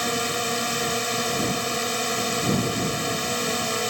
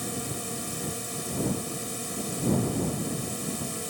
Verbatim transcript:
(no speech)